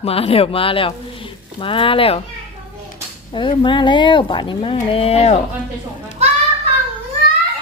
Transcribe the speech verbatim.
มาแล้วมาแล้วมาแล้วเออมาแล้วบาดนี้มาแล้ว